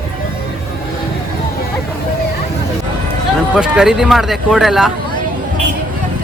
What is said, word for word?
ನಾನು ಫಸ್ಟ್ ಖರೀದಿ ಮಾಡಿದೆ ಕೋಡೆಲ್ಲ.